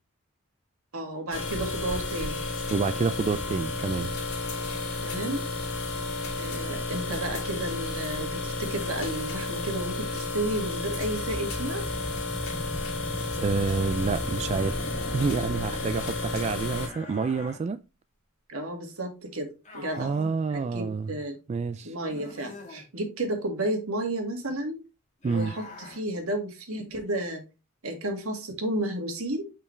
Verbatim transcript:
اه، وبعد كده خضار تاني. وبعد كده خضار تاني كمان. تمام. آه انت بقى كده ال- بتفتكر بقى اللحمة كده وهي بتستوي من غير اي سائل فيها؟ أه لا مش عارف. يعني هحتاج احط حاجة عليها مثلا مية مثلا. اه، بالظبط كده جدع. هتجيب اه آه، ماشي. مية فعلا. جيب كده كوباية مية مثلا، امم. وحط فيها دوب فيها كده آه، كام فص ثوم مهروسين.